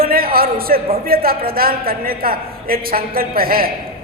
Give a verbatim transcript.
और उसे भव्यता प्रदान करने का एक संकल्प है।